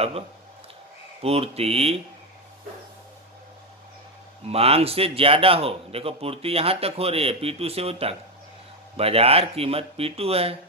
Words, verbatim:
अब पूर्ति मांग से ज़्यादा हो, देखो पूर्ति यहाँ तक हो रही है पी टू से ओ तक, बाजार कीमत पी टू है